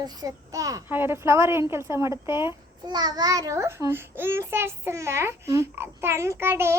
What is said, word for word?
ಹಾಗಾದ್ರೆ ಫ್ಲವರ್ ಏನು ಕೆಲಸ ಮಾಡುತ್ತೆ? ಫ್ಲವರು ಇನ್ಸೆಕ್ಟ್ಸ್ ನ ತನ್ನ ಕಡೆ